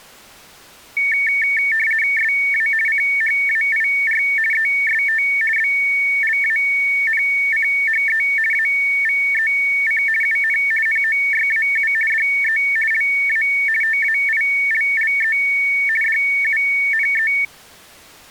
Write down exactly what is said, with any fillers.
(no speech)